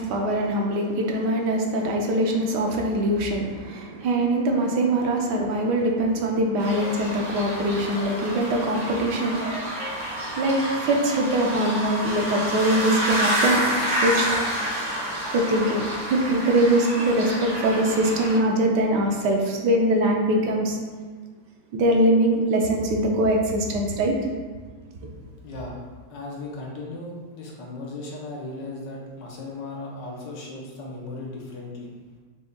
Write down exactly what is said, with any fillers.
power and humbling. It reminds us that isolation is often an illusion. And in the Masai Mara, survival depends on the balance and the cooperation. Like even the competition, like fits with the hormone, like observing this can often which the thinking. It encourages the respect for the system larger than ourselves, where the land becomes their living lessons with the coexistence, right? Yeah, as we continue this conversation, I realize that Masai Mara also shapes the memory differently.